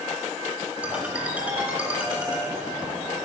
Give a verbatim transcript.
(no speech)